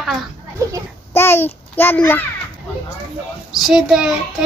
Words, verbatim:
تعالي يلا شدت